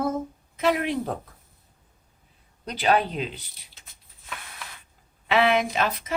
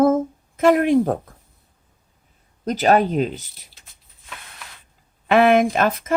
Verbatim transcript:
colouring book, which I used. And I've cut